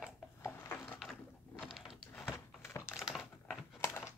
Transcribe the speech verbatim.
(no speech)